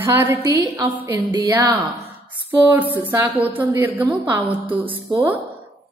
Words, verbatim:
Authority of India. Sports సాకు ఒత్వం దీర్ఘము పావొత్తు స్పో